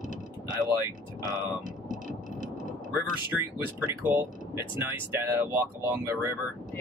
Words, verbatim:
I liked um, River Street was pretty cool. It's nice to uh, walk along the river.